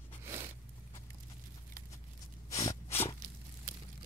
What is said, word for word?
(no speech)